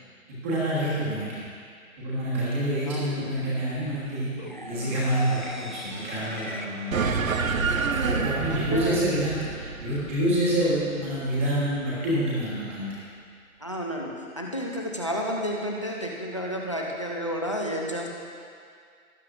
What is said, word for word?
ఇప్పుడు అలా లేదు. ఇప్పుడు మనం కళ్ళు వేయించుకుంటుంటే కానీ మనకి ఈజీగా యూజ్ చేసే యూజ్ చేసే మన విధానం బట్టి ఉంటుందన్నమాట. అవునండి. అంటే ఇంకా చాలామంది ఏంటంటే టెక్నికల్‌గా, ప్రాక్టికల్‌గా గూడా ఏం చేస్తారు